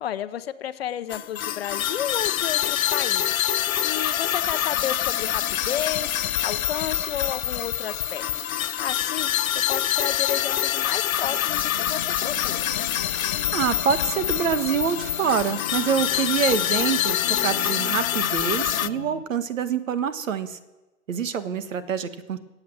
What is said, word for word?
Olha, você prefere exemplos do Brasil ou de outros países? E você quer saber sobre rapidez, alcance ou algum outro aspecto? Assim, eu posso trazer exemplos mais próximos do que você procura. Ah, pode ser do Brasil ou de fora, mas eu queria exemplos focados em rapidez e o alcance das informações. Existe alguma estratégia que funciona